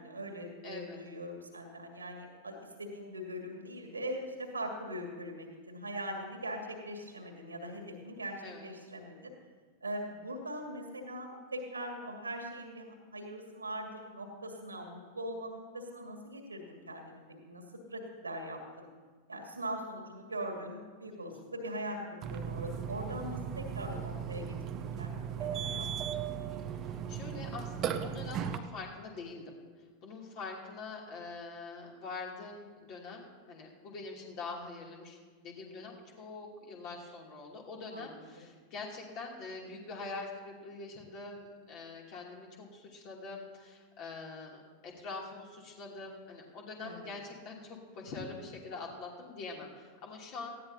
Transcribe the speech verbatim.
Öyle, eee, Evet. duyuyorum senden. Yani, a istediğin bir bölüm değil de, işte, farklı bir bölüme gittin. Hayalini gerçekleştiremedin ya da hedefini Evet. gerçekleştiremedin. Eee, buradan mesela tekrar o her şeyin bir hayırlısı vardır noktasına, mutlu olma noktasına nasıl getirdin kendini peki? Nasıl pratikler yaptın? Yani, sınav sonucunu gördün, Hı büyük hı. olasılıkla bir hayal kırıklığı sonrası. Oradan nasıl tekrar o noktaya getirdin kendini? Şöyle, aslında o dönem bunun farkında değildim. Bunun farkına, eee, vardığım dönem, hani, "Bu benim için daha hayırlıymış." dediğim dönem çok yıllar sonra oldu. O dönem Anladım. gerçekten, eee, büyük bir hayal kırıklığı yaşadım. Eee, kendimi çok suçladım. Eee, etrafımı suçladım. Hani, o dönem Evet. gerçekten çok başarılı bir şekilde atlattım diyemem. Ama şu an